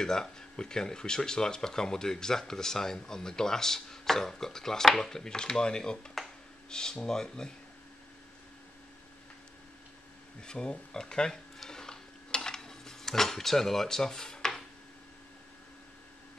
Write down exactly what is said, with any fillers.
do that, we can, if we switch the lights back on, we'll do exactly the same on the glass. So I've got the glass block, let me just line it up slightly before, okay. And if we turn the lights off,